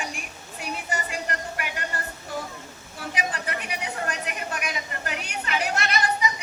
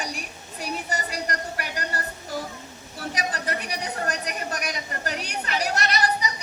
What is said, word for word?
सेमीचा असेल तर तो पॅटर्न असतो, कोणत्या पद्धतीने ते सोडवायचे हे बघायला लागतं. तरी साडेबारा वाजता